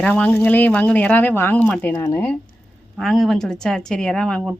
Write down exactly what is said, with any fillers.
இறா வாங்குங்களே வாங்கணும், இறாவே வாங்க மாட்டேன் நான். வாங்குவேன்னு சொல்லிச்சா, சரி இறா வாங்குவோம்.